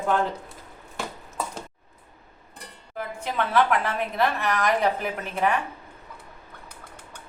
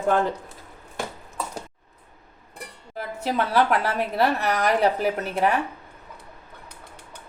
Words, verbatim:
பால் நிச்சயமெல்லாம் பண்ணாமல் நான் oil apply பண்ணிக்கிறேன்.